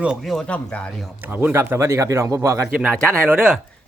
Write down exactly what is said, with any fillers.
โลกนี้ว่าธรรมดาดีครับขอบคุณครับสวัสดีครับพี่น้องพ่อๆกันคลิปหน้าจัดให้เราเด้อ